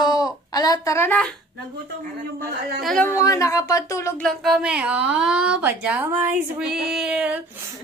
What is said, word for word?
So, ala, tara na. Nagutom yung mga alaga. Alam mo nga, nakapatulog lang kami. Oh, pajama is real.